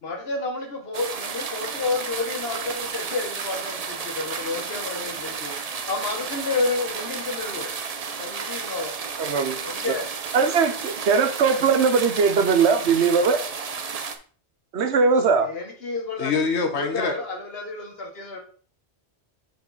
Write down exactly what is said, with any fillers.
മറിച്ച് നമ്മളിപ്പോൾ ഫോർ പുറത്ത് പോകാൻ ജോലി ചെയ്യുന്ന ആൾക്കാർക്ക് തെറ്റ് കഴിഞ്ഞ് മാത്രം തിരിച്ചിട്ട് നമുക്ക് നോക്കിയാൽ വേണമെങ്കിൽ തിരിച്ചു ആ മനസ്സിൻ്റെ ഒരു ഉള്ളിരിക്കുന്നൊരു ടെലസ്കോപ്പിൽ പറ്റി കേട്ടതില്ല ബിലീവർ എനിക്ക് ഭയങ്കര അലുവലാദികളൊന്നും സെർച്ച് ചെയ്ത്